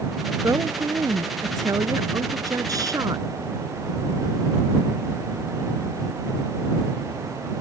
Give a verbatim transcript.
Go home and tell your Uncle Judd's shot.